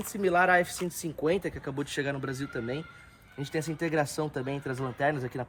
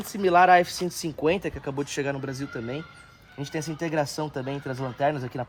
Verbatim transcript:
similar à F cento e cinquenta, que acabou de chegar no Brasil também. A gente tem essa integração também entre as lanternas aqui na